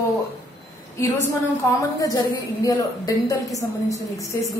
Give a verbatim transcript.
ఈ రోజు మనం కామన్ గా జరిగే ఇండియాలో డెంటల్ కి సంబంధించిన మిస్టేక్స్